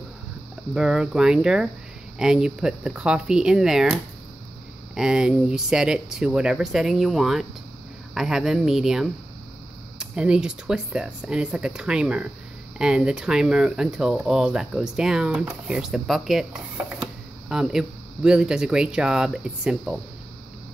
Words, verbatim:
burr grinder, and you put the coffee in there and you set it to whatever setting you want. I have a medium, and then you just twist this, and it's like a timer, and the timer until all that goes down. Here's the bucket. Um, it really does a great job. It's simple.